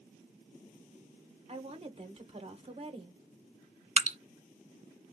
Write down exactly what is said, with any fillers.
I wanted them to put off the wedding.